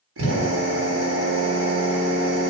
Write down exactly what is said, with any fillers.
(no speech)